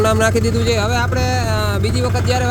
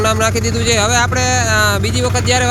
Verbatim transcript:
નામ નાખી દીધું છે. હવે આપણે બીજી વખત જ્યારે